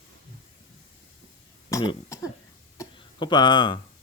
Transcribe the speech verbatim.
호빠